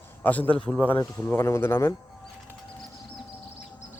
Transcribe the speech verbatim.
আসেন তাহলে ফুলবাগানে, একটু ফুলবাগানের মধ্যে নামেন।